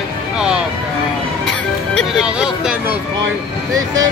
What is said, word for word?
Oh, God. You know, they'll send those points. They send